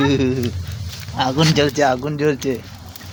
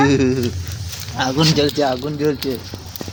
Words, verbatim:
আগুন জ্বলছে আগুন জ্বলছে